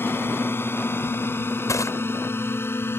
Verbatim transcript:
(no speech)